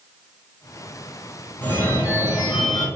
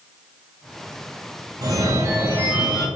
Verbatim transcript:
(no speech)